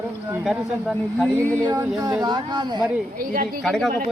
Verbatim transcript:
కనీసం దాన్ని కడిగింది లేదు, ఏం లేదు. మరి ఇది కడగకపోతే